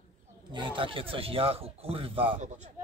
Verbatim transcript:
Nie takie coś, Jachu, kurwa.